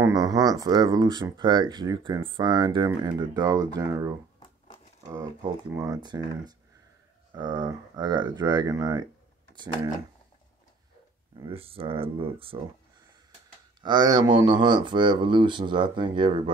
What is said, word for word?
On the hunt for evolution packs, you can find them in the Dollar General uh, Pokemon tins. Uh, I got the Dragonite tin, and this is how it looks. So I am on the hunt for evolutions. I think everybody